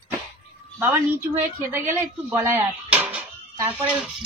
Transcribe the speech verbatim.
বাবা নিচু হয়ে খেতে গেলে একটু গলায় আটকে, তারপরে